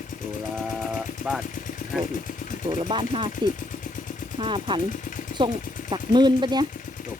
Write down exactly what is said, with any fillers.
ตัวละบ้านห้าสิบตัวละบ้านห้าสิบห้าพันส่งจากหมื่นปะเนี่ยตก